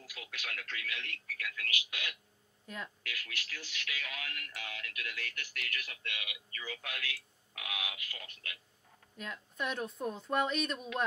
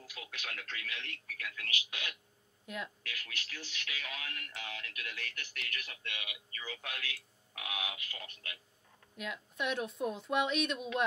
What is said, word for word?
focus on the Premier League. We can finish third. Yeah. If we still stay on uh, into the later stages of the Europa League, uh, fourth then. Yeah, third or fourth. Well, either will work.